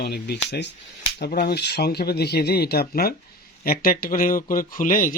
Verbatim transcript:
অনেক big size. তারপর আমি সংক্ষেপে দেখিয়ে দিই, এটা আপনার একটা একটা করে করে খুলে এই যে